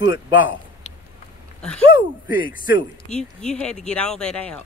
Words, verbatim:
football. Woo, Pig Sooie. You you had to get all that out.